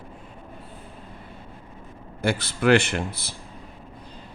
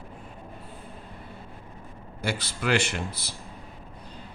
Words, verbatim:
expressions.